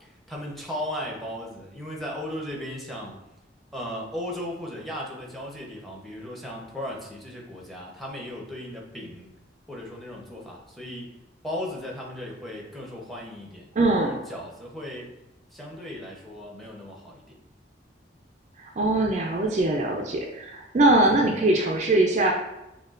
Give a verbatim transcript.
他们超爱包子，因为在欧洲这边像。呃，欧洲或者亚洲的交界地方，比如说像土耳其这些国家，他们也有对应的饼，或者说那种做法，所以包子在他们这里会更受欢迎一点。嗯，饺子会相对来说没有那么好一点。哦，了解了解。那那你可以尝试一下